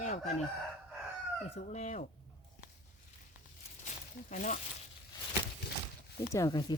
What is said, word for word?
แล้วค่ะนี่นี่สุกแล้วกันเนาะที่เจอกันสิ